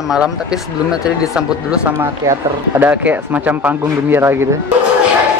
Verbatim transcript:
malam, tapi sebelumnya tadi disambut dulu sama teater. Ada kayak semacam panggung gembira gitu.